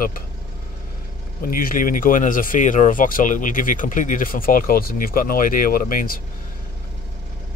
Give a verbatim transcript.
up. When usually when you go in as a Fiat or a Vauxhall, it will give you completely different fault codes and you've got no idea what it means.